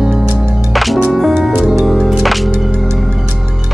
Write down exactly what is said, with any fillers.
(no speech)